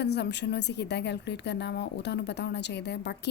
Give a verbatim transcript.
Consumption ਨੂੰ ਅਸੀਂ ਕਿੱਦਾਂ ਕੈਲਕੂਲੇਟ ਕਰਨਾ ਵਾ ਉਹ ਤੁਹਾਨੂੰ ਪਤਾ ਹੋਣਾ ਚਾਹੀਦਾ ਹੈ। ਬਾਕੀ